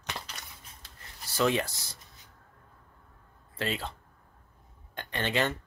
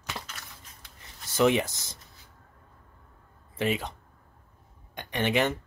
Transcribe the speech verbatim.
So yes, there you go. And again,